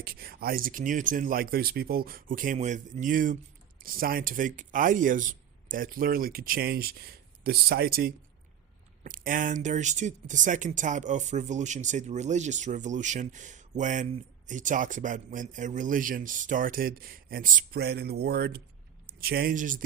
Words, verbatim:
Isaac Newton, like those people who came with new scientific ideas that literally could change the society. And there's two, the second type of revolution, say the religious revolution, when he talks about when a religion started and spread in the world, changes the